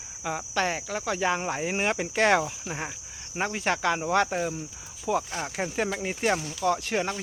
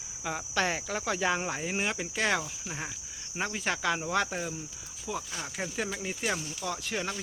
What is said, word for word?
แตกแล้วก็ยางไหลเนื้อเป็นแก้วนะฮะนักวิชาการบอกว่าเติมพวกแคลเซียมแมกนีเซียมก็เชื่อนัก